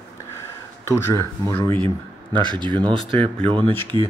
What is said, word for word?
Тут же мы уже увидим наши девяностые, пленочки,